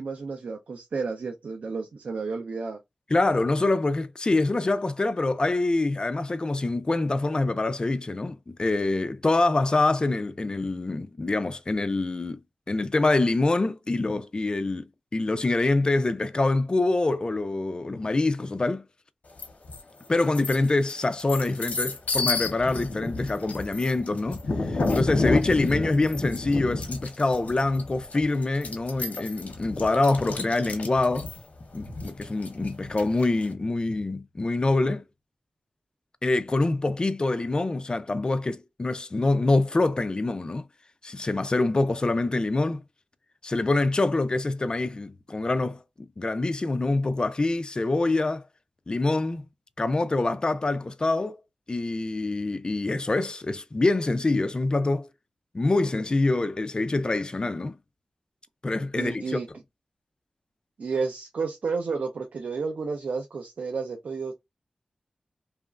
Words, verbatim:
es una ciudad costera, ¿cierto? Ya los, se me había olvidado. Claro, no solo porque sí, es una ciudad costera, pero hay, además hay como cincuenta formas de preparar ceviche, ¿no? Eh, todas basadas en el, en el, digamos, en el, en el tema del limón y los, y el, y los ingredientes del pescado en cubo o, o lo- los mariscos o tal, pero con diferentes sazones, diferentes formas de preparar, diferentes acompañamientos, ¿no? Entonces el ceviche limeño es bien sencillo, es un pescado blanco, firme, ¿no? En, en- en cuadrados, por lo general lenguado, que es un, un pescado muy, muy, muy noble, eh, con un poquito de limón, o sea, tampoco es que no, es, no, no flota en limón, ¿no? Si se macera un poco solamente en limón, se le pone el choclo, que es este maíz con granos grandísimos, ¿no? Un poco de ají, cebolla, limón, camote o batata al costado, y, y eso es, es bien sencillo, es un plato muy sencillo, el, el ceviche tradicional, ¿no? Pero es, es Y, delicioso. y, y es costoso, ¿no? Porque yo he ido a algunas ciudades costeras, he pedido